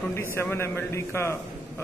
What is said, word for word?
सत्ताईस M L D का